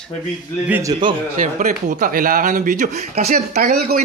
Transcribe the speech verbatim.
May video, video to. Siyempre, puta, kailangan ng video. Kasi tagal ko